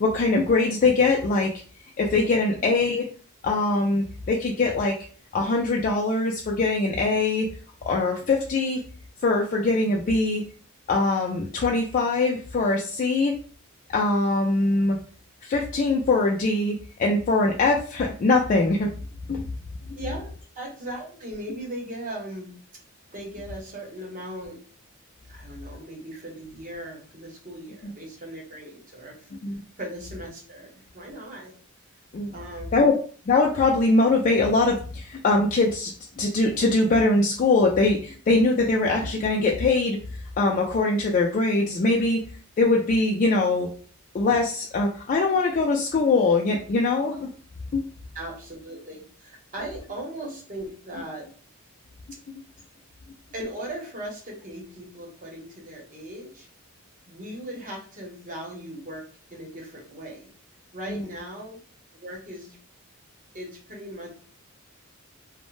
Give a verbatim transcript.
what kind of grades they get. Like if they get an A, um, they could get like a hundred dollars for getting an A, or fifty for for getting a B, um, twenty-five for a C, um, fifteen for a D, and for an F, nothing. Yeah, exactly. Maybe they get um they get a certain amount. I don't know, maybe for the year, for the school year, based on their grades, or mm-hmm. for the semester. Why not? Um, that would that would probably motivate a lot of um, kids to do to do better in school if they they knew that they were actually going to get paid um, according to their grades. Maybe there would be, you know, less. Uh, I don't want to go to school. You, you know. Absolutely. I almost think that in order for us to pay people according to their age, we would have to value work in a different way. Right now, work is, it's pretty much,